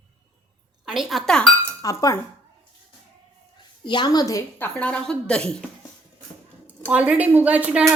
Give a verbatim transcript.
आणि आता आपण यामध्ये टाकणार आहोत दही. ऑलरेडी मुगाची डाळ